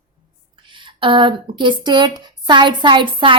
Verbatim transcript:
uh, okay, state side side side